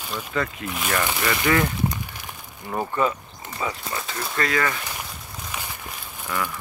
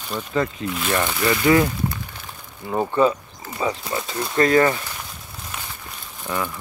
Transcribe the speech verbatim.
Вот такие ягоды. Ну-ка, посмотрю-ка я. Ага.